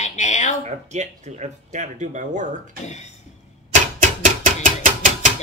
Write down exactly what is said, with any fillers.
Right now. I've, get to, I've got to do my work.